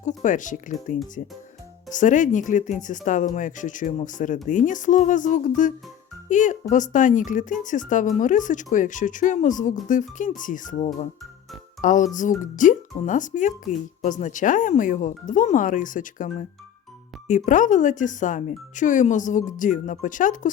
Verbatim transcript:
в першій клітинці. В середній клітинці ставимо, якщо чуємо всередині слова звук «д», і в останній клітинці ставимо рисочку, якщо чуємо звук «д» в кінці слова. А от звук «д» у нас м'який, позначаємо його двома рисочками. І правила ті самі. Чуємо звук «д» на початку